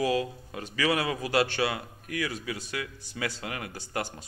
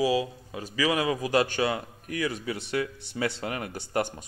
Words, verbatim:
разбиване във водача и разбира се смесване на газта с масло.